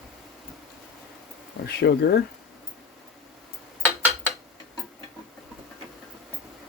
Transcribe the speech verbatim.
our sugar.